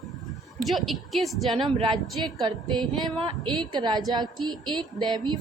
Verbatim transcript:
जो इक्कीस जन्म राज्य करते हैं, वहाँ एक राजा की एक देवी